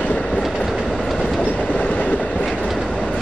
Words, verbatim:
(no speech)